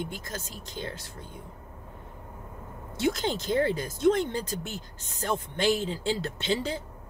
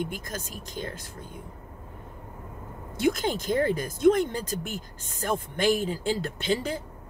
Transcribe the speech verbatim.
because he cares for you. You can't carry this. You ain't meant to be self-made and independent.